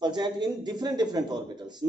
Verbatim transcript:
present in different different orbitals.